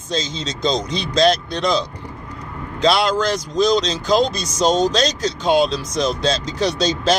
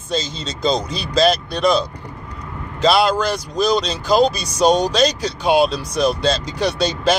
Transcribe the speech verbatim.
say he the GOAT. He backed it up. God Rest, Wilt, and Kobe's soul, they could call themselves that because they backed